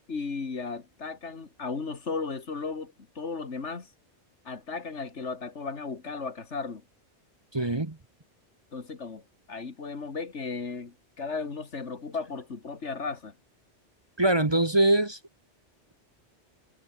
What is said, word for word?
y atacan a uno solo de esos lobos, todos los demás atacan al que lo atacó, van a buscarlo, a cazarlo. Sí. Entonces, como ahí podemos ver que cada uno se preocupa por su propia raza. Claro, entonces